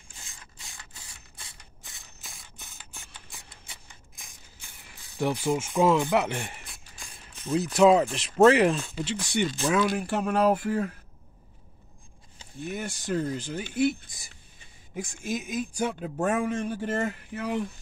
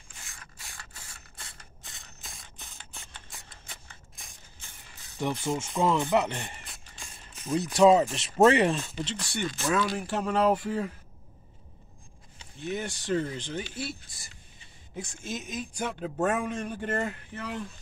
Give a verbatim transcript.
Stuff so strong about to retard the sprayer, but you can see the browning coming off here. Yes, sir. So it eats. It's, it eats up the browning. Look at there, y'all.